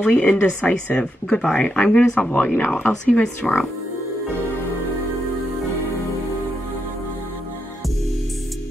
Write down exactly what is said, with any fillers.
Indecisive. Goodbye. I'm gonna stop vlogging now. I'll see you guys tomorrow.